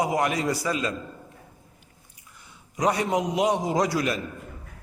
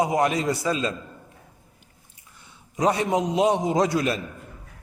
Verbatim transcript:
aleyhi ve sellem: Rahimallahu raculen